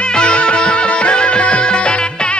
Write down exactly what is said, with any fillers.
(no speech)